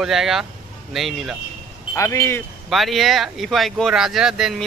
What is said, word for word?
हो जाएगा, नहीं मिला। अभी बारी है if I go Rajhara then